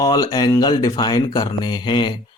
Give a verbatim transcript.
All angle define करने हैं।